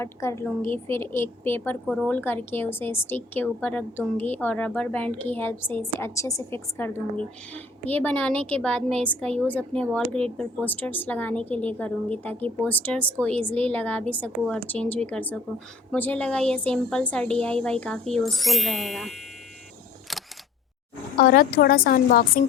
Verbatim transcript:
Cut कर लूँगी। फिर एक पेपर को रोल करके उसे स्टिक के ऊपर रख दूँगी और रबर बैंड की हेल्प से इसे अच्छे से फिक्स कर दूँगी। ये बनाने के बाद मैं इसका यूज़ अपने वॉल ग्रिड पर पोस्टर्स लगाने के लिए करूँगी, ताकि पोस्टर्स को ईज़िली लगा भी सकूँ और चेंज भी कर सकूँ। मुझे लगा ये सिंपल सा डी आई वाई काफ़ी यूज़फुल रहेगा। और अब थोड़ा सा अनबॉक्सिंग